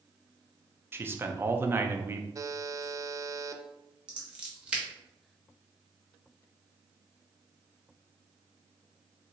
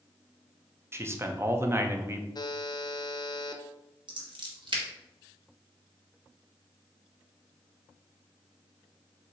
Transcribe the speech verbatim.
She spent all the night in weep.